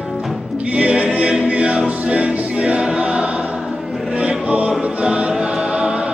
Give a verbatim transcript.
quien en mi ausencia recordará.